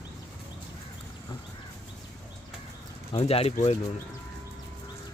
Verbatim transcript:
അവൻ ചാടി പോയെന്ന് തോന്നുന്നു.